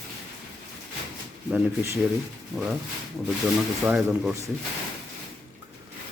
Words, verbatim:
Beneficiary, ওরা ওদের জন্য কিছু আয়োজন করছি।